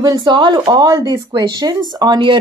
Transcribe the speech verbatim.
We will solve all these questions on your